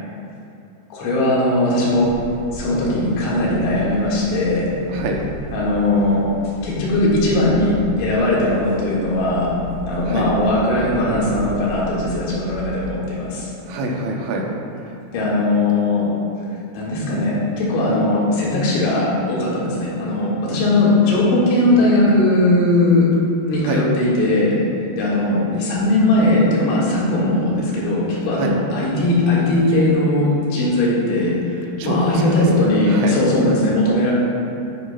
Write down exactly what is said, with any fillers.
これはあの私もその時にかなり悩みまして、はい。あの結局一番に選ばれたものというのは、あのはい。まあワークライフバランスなのかなと実は自分の中で思っています。はいはいはい。で、あのなんですかね、結構あの選択肢が多かったんですね。あの私はあの情報系の大学に通はい。っていて、であのに、さんねんまえというか、まあ昨今もですけど、結構あはい。の アイティー、アイティー 系の人材って、まあ、ありがたい情報ですね。ことに、はい。そうそうなんですね、求められ